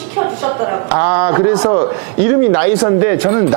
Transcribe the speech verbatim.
시켜주셨더라고요. 아, 그래서 이름이 나이선데 저는